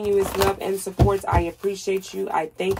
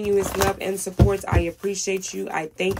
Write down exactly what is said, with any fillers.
you is love and support. I appreciate you. I thank